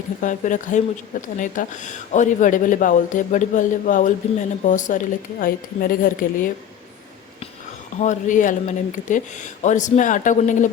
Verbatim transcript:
का फिर खाई मुझे पता नहीं था। और ये बड़े वाले बाउल थे, बड़े वाले बाउल भी मैंने बहुत सारे लेके आई थी मेरे घर के लिए, और ये एलुमिनियम के थे। और इसमें आटा गूंदने के लिए